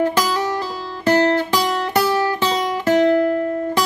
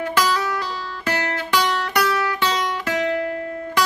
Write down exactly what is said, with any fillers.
(no speech)